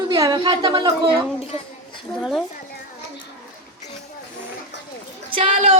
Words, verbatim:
ચાલો